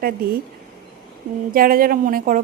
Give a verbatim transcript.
একটা দিই। যারা যারা মনে করো